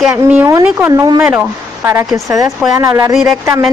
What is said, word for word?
que mi único número para que ustedes puedan hablar directamente